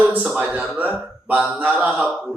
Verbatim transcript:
समाजाला बांधणारा हा